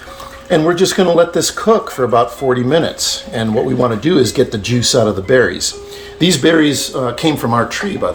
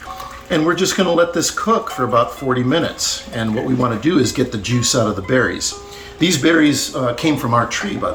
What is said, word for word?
And we're just gonna let this cook for about forty minutes. And what we wanna do is get the juice out of the berries. These berries uh, came from our tree, by